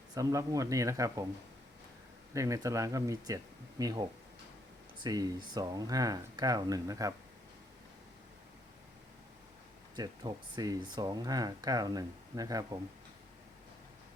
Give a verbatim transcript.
สำหรับงวดนี้นะครับผมเลขในตารางก็มีเจ็ดมีหก สี่ สอง ห้า เก้า หนึ่งนะครับเจ็ด หก สี่ สอง ห้า เก้า หนึ่งนะครับผม